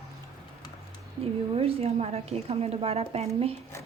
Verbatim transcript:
जी viewers, ये हमारा cake हमने दोबारा पैन में